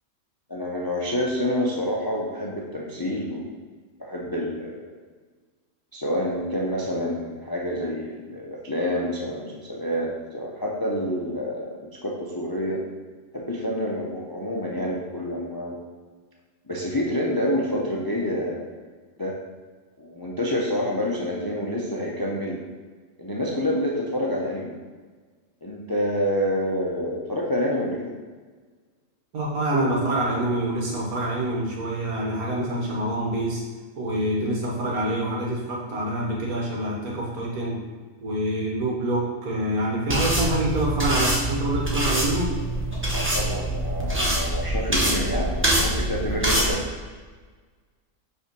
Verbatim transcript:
أنا من عشاق السينما الصراحة وبحب التمثيل وبحب ال... سواء كان مثلا حاجة زي ال- الأفلام سواء المسلسلات سواء حتى ال- الموسيقى التصويرية. بحب الفن عموما يعني بكل أنواعه. بس في ترند أوي الفترة الجاية ده ومنتشر صراحة بقاله سنتين ولسه هيكمل، إن الناس كلها بدأت تتفرج على أنمي. أنت اتفرجت على أنمي قبل كده؟ اه يعني انا بتفرج على انمي ولسه بتفرج على انمي من شويه، يعني حاجه مثلا شبه وان بيس ودي لسه بتفرج عليه، وحاجات اتفرجت عليها قبل كده شبه اتاك اوف تايتن وبلو بلوك. آه، يعني في حاجات كام حاجه كده بتفرج عليها. انت برضه بتتفرج على انمي؟ طبعا أنا من عشاق الأنمي يعني ممكن تعتبر